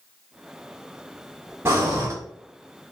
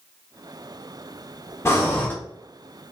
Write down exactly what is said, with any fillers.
(no speech)